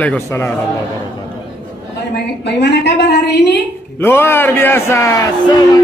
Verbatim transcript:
Waalaikumsalam warahmatullahi wabarakatuh. Bagaimana kabar hari ini? Luar biasa.